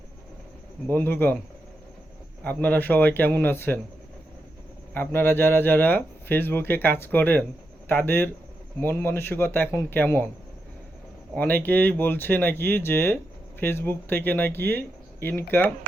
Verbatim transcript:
বন্ধুগণ, আপনারা সবাই কেমন আছেন? আপনারা যারা যারা ফেসবুকে কাজ করেন তাদের মন মানসিকতা এখন কেমন? অনেকেই বলছে নাকি যে ফেসবুক থেকে নাকি ইনকাম